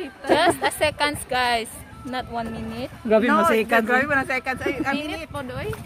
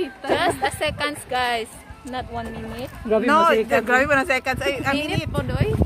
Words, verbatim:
Just a seconds guys, not one minute. Grabe no, mo seconds. Grabe mo na seconds. Ay, a minute po doy.